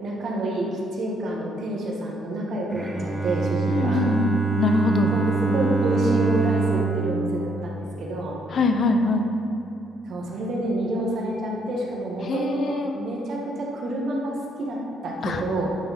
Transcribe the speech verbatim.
仲のいいキッチンカーの店主さんと仲良くなっちゃって、主人が。なるほど。それですごい美味しいオムライス売ってるお店だったんですけど、はいはいはい。そう、それでね、魅了されちゃって、しかももともとへえ。めちゃくちゃ車が好きだったけあ、ど